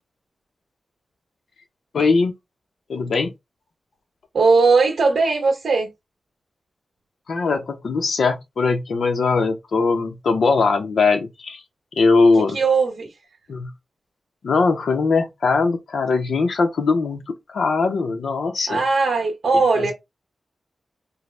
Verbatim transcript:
Oi, tudo bem? Oi, tô bem, e você? Cara, tá tudo certo por aqui, mas olha, eu tô, tô bolado, velho. O que Eu. que houve? Não, eu fui no mercado, cara. Gente, tá tudo muito caro. Nossa. Ai, E- olha,